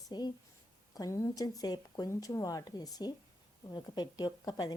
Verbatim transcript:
కొంచెం సేపు కొంచెం వాటర్ వేసి ఉడకపెట్టి ఒక్క పది